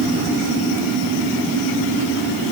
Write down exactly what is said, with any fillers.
(no speech)